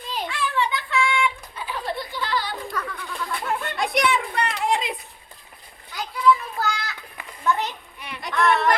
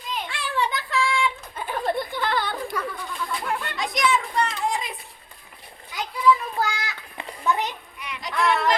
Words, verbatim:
Ayo makan. Ayo makan. Asyar Mbak Eris. Ayo Mbak Barit. Eh,